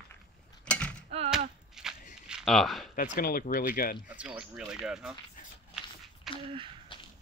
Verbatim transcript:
Uh. Ah. That's gonna look really good. That's gonna look really good, huh? Uh.